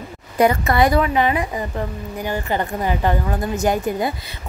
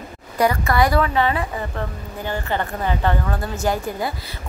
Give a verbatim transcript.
തിരക്കായതുകൊണ്ടാണ് ഇപ്പം ഇങ്ങനെ കിടക്കുന്നത് കേട്ടോ. നിങ്ങളൊന്നും വിചാരിക്കരുത്.